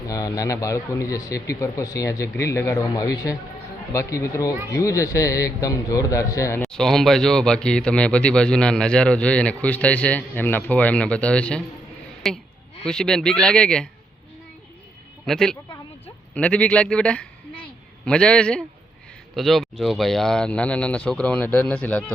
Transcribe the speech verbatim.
નાના બાળકોની જે સેફટી પર્પઝ અહીંયા જે ગ્રીલ લગાડવામાં આવ્યું છે. બાકી મિત્રો વ્યૂ જે છે એ એકદમ જોરદાર છે. અને સોહમભાઈ જો બાકી તમે બધી બાજુના નજારો જોઈ અને ખુશ થાય છે. એમના ફોવા એમને બતાવે છે. ખુશીબેન બીક લાગે કે નથી? નથી બીક લાગતી બેટા? મજા આવે છે? તો જો જો ભાઈ આ નાના નાના છોકરાઓને ડર નથી લાગતો.